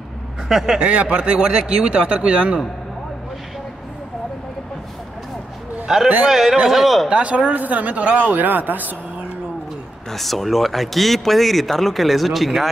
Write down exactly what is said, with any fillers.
Eh, aparte de guardia aquí, güey, te va a estar cuidando. Arre, pues, ahí nos vemos. Estás solo en el estacionamiento, graba, güey, graba, estás solo, güey. Estás solo. Aquí puede gritar lo que le dé su chingada.